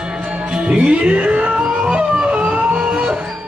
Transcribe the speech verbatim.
Yeah!